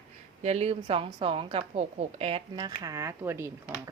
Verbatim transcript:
อย่าลืมสองสองกับหกหกแอดนะคะตัวเด่นของ